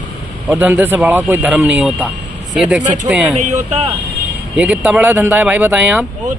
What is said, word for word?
और धंधे से बड़ा कोई धर्म नहीं होता। ये देख सकते हैं, नहीं होता। ये कितना बड़ा धंधा है भाई, बताएं आप।